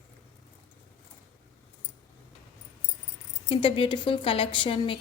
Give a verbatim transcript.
ఇంత beautiful collection మీకు